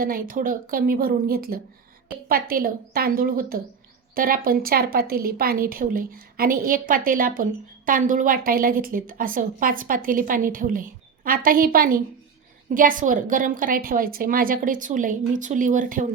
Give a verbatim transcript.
नाही, थोडं कमी भरून घेतलं. एक पातेलं तांदूळ होतं तर आपण चार पातेली पाणी ठेवलंय आणि एक पातेलं आपण तांदूळ वाटायला घेतलेत, असं पाच पातेली पाणी ठेवलंय. आता ही पाणी गॅसवर गरम करायला ठेवायचं आहे. माझ्याकडे चूल आहे, मी चुलीवर ठेवलं.